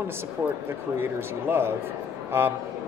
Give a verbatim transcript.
to support the creators you love. Um,